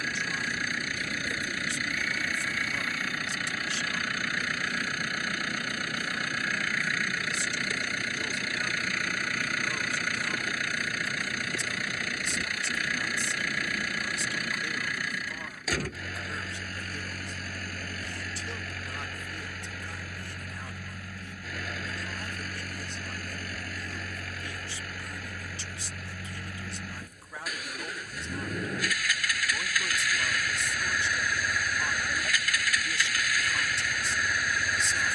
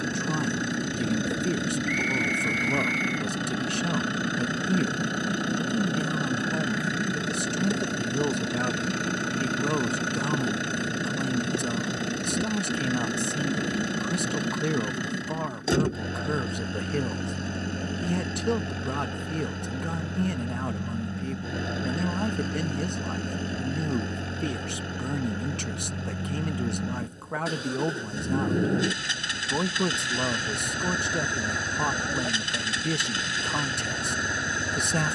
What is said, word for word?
triumph, giving fierce blow for blow, was it to be shown. But here, looking down on home, with the strength of the hills about him, it rose dominant and claimed its own. The stars came out singly and crystal clear over the far purple curves of the hills. He had tilled the broad fields and gone in and out among the people, and their life had been his life. New, fierce, burning interests that came into his life crowded the old ones out. Boyhood's love was scorched up in the hot flame of ambition and contest. The